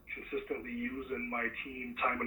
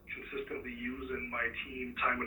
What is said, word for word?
consistently use in my team time and